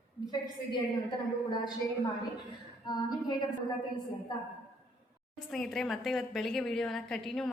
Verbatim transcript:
Defects ಇದೆಯಾ ಅಂತ ನನಗೂ ಕೂಡ ಶೇರ್ ಮಾಡಿ, ನೀವು ಹೇಗೆ ಅನ್ಸಲ್ಲ ತಿಳಿಸಿ ಆಯಿತಾ ಸ್ನೇಹಿತರೆ. ಮತ್ತೆ ಇವತ್ತು ಬೆಳಿಗ್ಗೆ ವಿಡಿಯೋನ ಕಂಟಿನ್ಯೂ